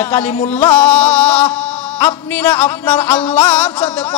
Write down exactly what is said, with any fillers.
কালিমুল্লাহ আপনি না আপনার আল্লাহর সাথে